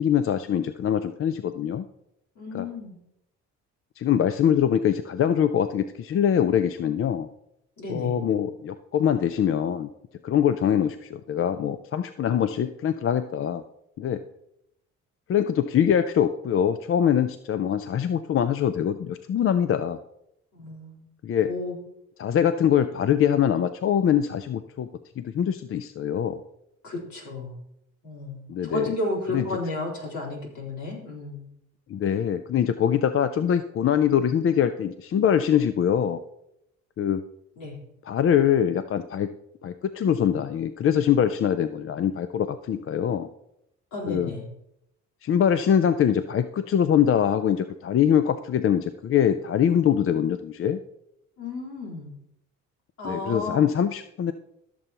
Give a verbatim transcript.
기면서 하시면 인제 그나마 좀 편해지거든요. 그러니까 음. 지금 말씀을 들어보니까 이제 가장 좋을 것 같은 게 특히 실내에 오래 계시면요. 어 네네. 뭐 여건만 되시면 이제 그런 걸 정해 놓으십시오. '내가 뭐 삼십 분에 한 번씩 플랭크를 하겠다.' 근데 플랭크도 길게 할 필요 없고요. 처음에는 진짜 뭐 한 사십오 초만 하셔도 되거든요. 충분합니다. 어. 그게 오. 자세 같은 걸 바르게 하면 아마 처음에는 사십오 초 버티기도 힘들 수도 있어요. 그쵸. 어. 저 같은 네네. 경우는 그럴 근데 것 이제 특 같네요, 자주 안 했기 때문에. 음. 네. 근데 이제 거기다가 좀 더 고난이도를 힘들게 할 때 이제 신발을 신으시고요. 그 네. 발을 약간 발 발끝으로 선다. 이게 그래서 신발을 신어야 되거든요. 아니면 발가락 아프니까요. 아 그 네네. 신발을 신은 상태로 이제 "발끝으로 선다." 하고 인제 그 다리에 힘을 꽉 주게 되면 이제 그게 다리 운동도 되거든요, 동시에. 음. 네. 그래서 한 아. 삼십 분에